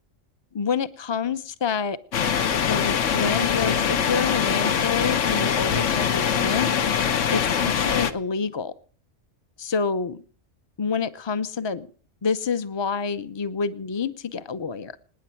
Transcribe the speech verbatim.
When it comes to that, like, landlord seeker landlord who overcharges tenant, it's actually illegal. So, when it comes to the this is why you would need to get a lawyer.